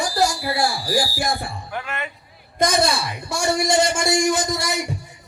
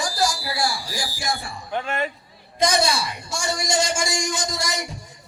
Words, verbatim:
ಒಂದು ಅಂಕಗಳ ವ್ಯತ್ಯಾಸ. ಮಾಡು ಇಲ್ಲವೇ ಮಾಡಿ ಒಂದು ರೈಟ್